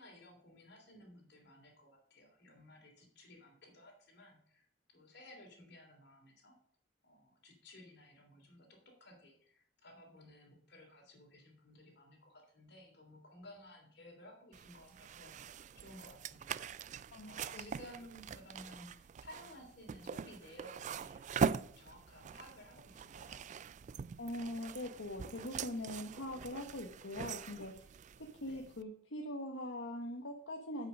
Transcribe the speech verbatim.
이런 고민하시는 분들 많을 것 같아요. 연말에 지출이 많기도 하지만 또 새해를 준비하는 마음에서 어, 지출이나 이런 걸 좀 더 똑똑하게 잡아보는 목표를 가지고 계신 분들이 많을 것 같은데 너무 건강한 계획을 하고 계신 것 같아서 좋은 것 같습니다. 어, 지금 그러면 사용하시는 소비 내역에 정확한 파악을 하고 있어요? 어, 네, 뭐 대부분은 파악을 하고 있고요. 근데 특히 불필요한 것까지는